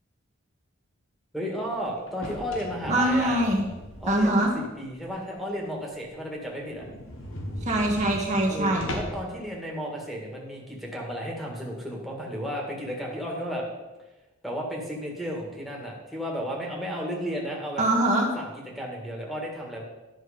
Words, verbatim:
เฮ้ยอ้อตอนที่อ้อเรียนมหาว่าไงลัยอ่ะอ้ออ่าเรียนฮะมาสี่ปีใช่ป่ะถ้าอ้อเรียนมอเกษตรใช่ป่ะถ้าเป็นจำไม่ผิดอ่ะใช่ใช่ใช่เออใช่แล้วตอนที่เรียนในมอเกษตรเนี่ยมันมีกิจกรรมอะไรให้ทำสนุกสนุกป่ะหรือว่าเป็นกิจกรรมที่อ้อคิดว่าแบบแบบว่าเป็นซิกเนเจอร์ของที่นั่นอ่ะที่ว่าแบบว่าไม่เอาไม่เอาเรื่องเรียนนะเอาแบบอ่าฮะ ฝั่งกิจกรรมอย่างเดียวเลยอ้อได้ทำอะไร